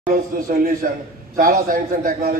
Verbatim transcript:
solution, chala science and technology